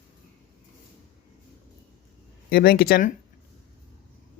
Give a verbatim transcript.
இது பார்த்தீங்கன்னா கிச்சன்.